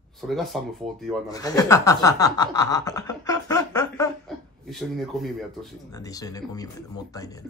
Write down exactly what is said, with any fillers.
それがサムフォーティーワンなのかもしれない。一緒に猫ミームやってほしい。なんで一緒に猫ミームやってもったいねえな。